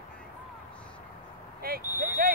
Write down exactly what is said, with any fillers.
Hey, hey, Jay!